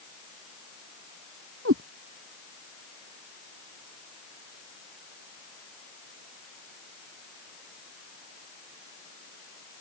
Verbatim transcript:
Hmm.